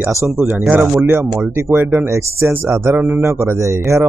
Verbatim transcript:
आसंतु जानिबा यार मूल्य multi quadrant exchange आधार निर्णय करा जाय। यार